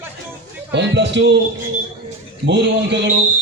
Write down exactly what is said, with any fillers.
One plus two ಮೂರು ಅಂಕಗಳು.